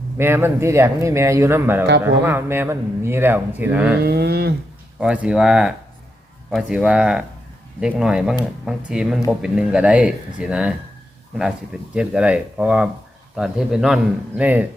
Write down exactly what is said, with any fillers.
แม่มันที่แรกมันมีแม่อยู่นำบัดแล้วเพราะว่าแม่มันหนีแล้วจังซี่นะก็สิว่าก็สิว่าเด็กน้อยบางบางทีมันบ่เป็นหนึ่งก็ได้จังซี่นะมันอาจสิเป็นเจ็ดก็ได้เพราะว่าตอนที่ไปนอนใน